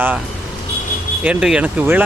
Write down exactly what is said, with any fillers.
என்று எனக்கு விளங்க